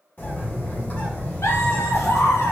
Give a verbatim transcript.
(no speech)